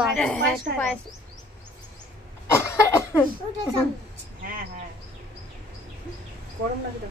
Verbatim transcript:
first first ওটা চামচ হ্যাঁ হ্যাঁ গরম লাগে তো